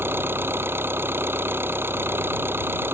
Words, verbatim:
(no speech)